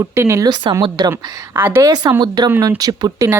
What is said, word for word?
పుట్టినిల్లు సముద్రం. అదే సముద్రం నుంచి పుట్టిన